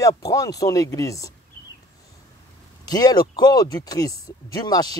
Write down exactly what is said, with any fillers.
à prendre son Église, qui est le corps du Christ, du Mashiach.